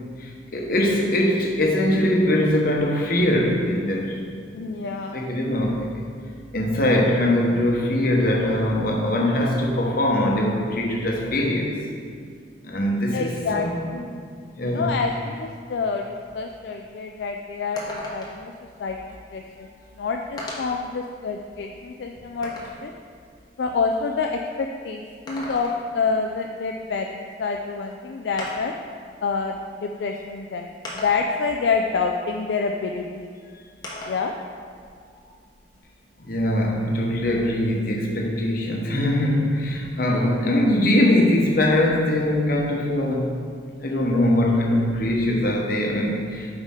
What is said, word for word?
It's it essentially builds a kind of fear in there. Like, you know, inside, kind of do fear that uh, one one has to perform or they will be treated as failures. And this is so, No, yeah. as we just uh, discussed earlier, that there are exactly societal pressures, not just from the s- education system or children, but also the expectations of uh, the, their parents are the one thing that are uh, depressing them. That's why they are doubting their abilities. Yeah. Yeah, I totally agree with the expectations. um, I mean, really, these parents, they are kind of, uh, I don't know what kind of creatures are they. I mean,